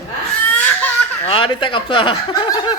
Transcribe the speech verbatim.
아, 됐다 갚아.